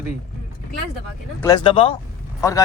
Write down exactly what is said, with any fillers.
clutch दबा के ना क्लच दबाओ और